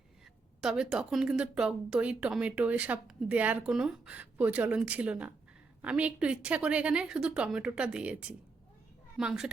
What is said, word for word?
তবে তখন কিন্তু টক দই টমেটো এসব দেওয়ার কোনো প্রচলন ছিল না। আমি একটু ইচ্ছা করে এখানে শুধু টমেটোটা দিয়েছি। মাংসটা